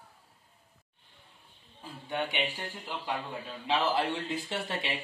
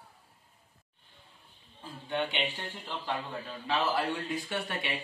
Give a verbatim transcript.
The characteristics of carbohydrate. Now I will discuss the characteristics